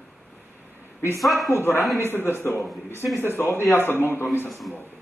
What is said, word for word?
Vi svatko u dvorani mislite da ste ovdje. Vi svi mislite da ste ovdje, ja sad momentalno mislim da sam ovdje.